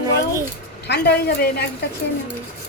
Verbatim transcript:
ঠান্ডা হয়ে যাবে ম্যাগিটা খেয়ে নেব।